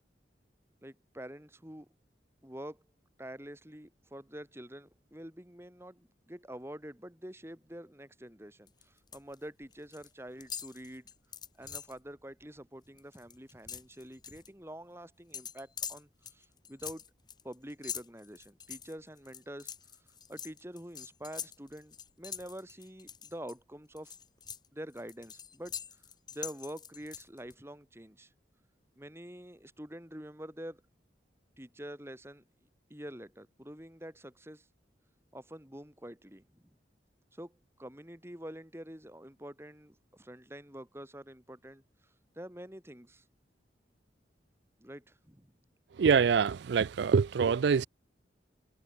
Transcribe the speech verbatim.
Like parents who work tirelessly for their children well-being may not get awarded, but they shape their next generation. A mother teaches her child to read, and a father quietly supporting the family financially, creating long-lasting impact on without public recognition. Teachers and mentors, a teacher who inspires students may never see the outcomes of their guidance, but their work creates lifelong change. Many students remember their teacher lesson year later, proving that success often boom quietly. So community volunteer is important, frontline workers are important. There are many things, right? Yeah, yeah. Like uh, throughout the